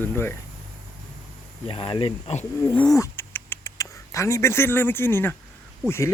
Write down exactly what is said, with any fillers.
คืนด้วยอย่าหาเล่นเอ้าทางนี้เป็นเส้นเลยเมื่อกี้นี่นะอู้เห็น